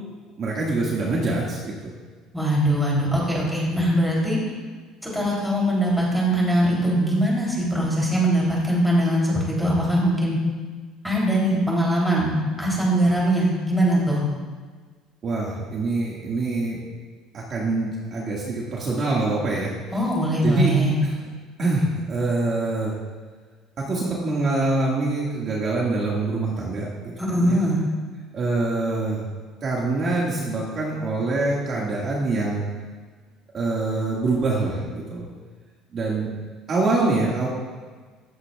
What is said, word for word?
mereka juga sudah nge-judge gitu. Waduh waduh, oke oke. Nah berarti, setelah kamu mendapatkan pandangan itu, gimana sih prosesnya mendapatkan pandangan seperti itu? Apakah mungkin ada nih pengalaman, asam garamnya, gimana tuh? Wah, ini ini akan agak sedikit personal nggak apa-apa ya. Oh, boleh Jadi, boleh. eee, aku sempat mengalami kegagalan dalam berumah tangga gitu kan ya, Heeh. eee, karena disebabkan oleh keadaan yang, eee, berubah lah gitu loh. Dan awalnya aw